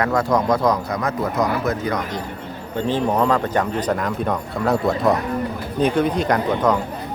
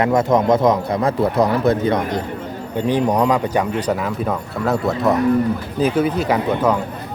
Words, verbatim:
การว่าท้องบ่ท้องสามารถตรวจท้องน้ำเพิ่นพี่น้องพี่เพิ่นมีหมอมาประจำอยู่สนามพี่น้องกำลังตรวจท้องนี่คือวิธีการตรวจท้อง